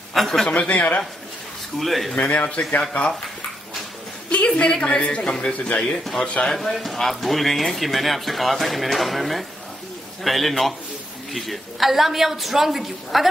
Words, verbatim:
आपको समझ नहीं आ रहा? स्कूल है। मैंने आपसे क्या कहा? प्लीज मेरे कमरे मेरे से कमरे से जाइए। और शायद आप भूल गई हैं कि मैंने आपसे कहा था कि मेरे कमरे में पहले नॉक कीजिए। अल्लाह मियां, व्हाट्स रॉन्ग विद यू?